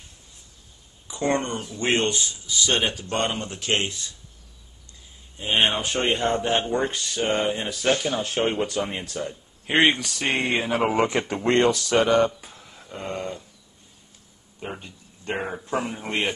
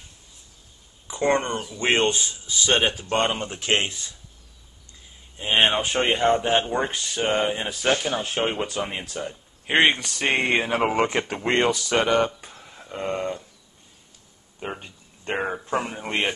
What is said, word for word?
corner wheels set at the bottom of the case, and I'll show you how that works uh, in a second. I'll show you what's on the inside. Here you can see another look at the wheel setup. Uh, they're they're permanently